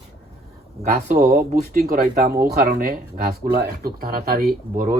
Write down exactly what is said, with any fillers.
গাছও বুস্টিং করাইতাম ও কারণে গাছগুলা একটু তাড়াতাড়ি বড়